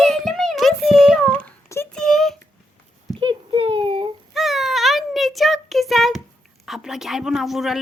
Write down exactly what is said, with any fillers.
Ellemeyin. Kedi. Kedi. Kedi. Ha, anne çok güzel. Abla gel buna vuralım.